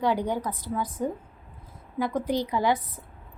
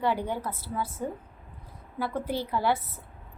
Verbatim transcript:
అడిగారు కస్టమర్స్. నాకు three colours